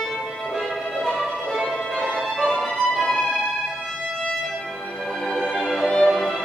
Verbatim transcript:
(no speech)